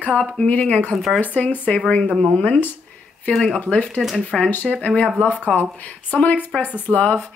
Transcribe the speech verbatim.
Cup, meeting and conversing, savoring the moment, feeling uplifted in friendship. And we have love call. Someone expresses love